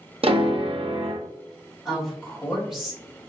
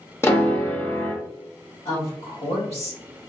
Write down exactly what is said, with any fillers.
Of course.